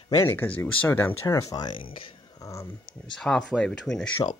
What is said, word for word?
Mainly because it was so damn terrifying. Um, it was halfway between a shop